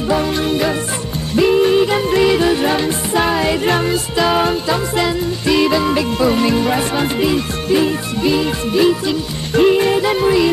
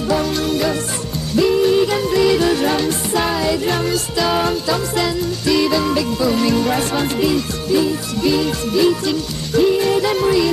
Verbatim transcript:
bongus. Vegan regal drums, side drums, tom tom scent. Even big booming brass ones beats, beats, beats, beating. Hear them real.